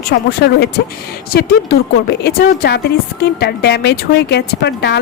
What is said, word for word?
সমস্যা রয়েছে সেটি দূর করবে। এছাড়াও যাদের স্কিনটা ড্যামেজ হয়ে গেছে বা ডাল